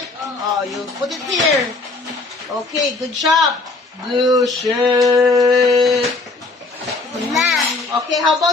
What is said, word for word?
Oh, you put it here. Okay, good job. Blue shirt. Okay, how about